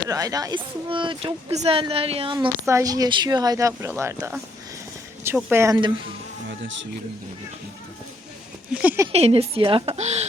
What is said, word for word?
Hala Isılı. Çok güzeller ya. Nostalji yaşıyor hala buralarda. Çok beğendim. Maden suyu Enes ya.